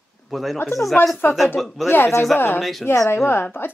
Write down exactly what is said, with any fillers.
Were they not? I don't know why the fuck I didn't... Were they yeah, not they were. Nominations? Yeah, they yeah. were. But I